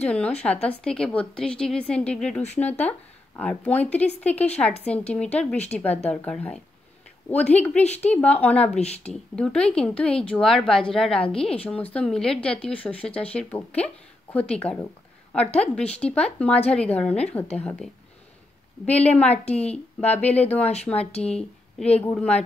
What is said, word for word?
জন্য সাতাশ থেকে বত্রিশ ডিগ্রি সেন্টিগ্রেড উষ্ণতা আর পঁয়ত্রিশ থেকে ষাট সেন্টিমিটার বৃষ্টিপাত দরকার হয়। অধিক বৃষ্টি বা অনাবৃষ্টি দুটোই কিন্তু এই জোয়ার, বাজরা, রাগি এই সমস্ত মিলেট জাতীয় শস্য চাষের পক্ষে ক্ষতিকারক। অর্থাৎ বৃষ্টিপাত মাঝারি ধরনের হতে হবে। বেলে মাটি বা বেলে দোআঁশ মাটি, রেগুড় মাটি